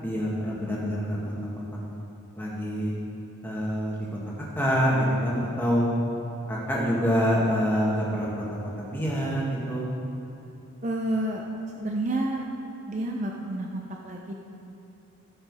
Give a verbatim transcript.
Dia benar-benar nggak kontak-kontak lagi, eee, di kontak Kakak gitu kan, atau Kakak juga, eee, nggak pernah kontak-kontak dia gitu? Eee, sebenarnya dia nggak pernah kontak lagi.